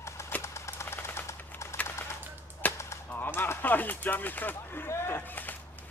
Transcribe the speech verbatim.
Ah, ma gideceğim.